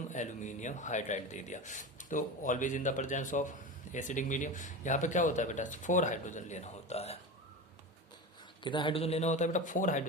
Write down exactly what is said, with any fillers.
Aluminium hydride दे दिया। तो always in the presence of acidic medium. यहाँ पे क्या होता है बेटा, फोर हाइड्रोजन लेना होता है। कितना हाइड्रोजन लेना होता है बेटा, फोर हाइड्रोजन